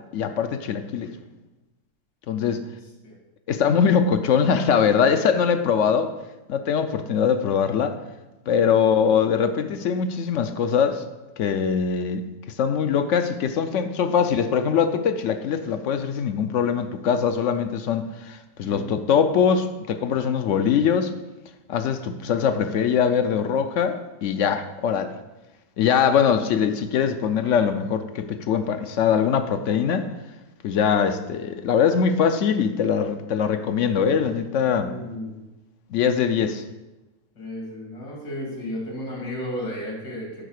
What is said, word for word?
y aparte chilaquiles. Entonces, está muy locochón, la, la verdad. Esa no la he probado, no tengo oportunidad de probarla, pero de repente sí hay muchísimas cosas que, que están muy locas y que son, fe- son fáciles. Por ejemplo, la torta de chilaquiles te la puedes hacer sin ningún problema en tu casa, solamente son pues los totopos, te compras unos bolillos, haces tu salsa preferida, verde o roja, y ya, órale. Y ya, bueno, si, le- si quieres ponerle a lo mejor que pechuga empanizada, alguna proteína, pues ya, este, la verdad es muy fácil y te la, te la recomiendo, ¿eh? La neta, diez de diez. Sí, sí, no, sí, sí, yo tengo un amigo de allá que, que